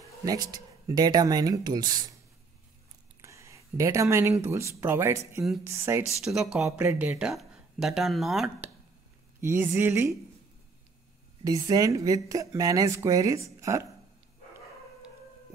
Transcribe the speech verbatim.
Next, data mining tools. Data mining tools provides insights to the corporate data that are not easily designed with managed queries or